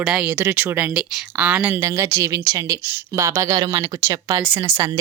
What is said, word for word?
కూడా ఎదురు చూడండి, ఆనందంగా జీవించండి. బాబాగారు మనకు చెప్పాల్సిన సందేశం